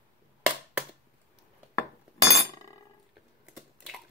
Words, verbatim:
(no speech)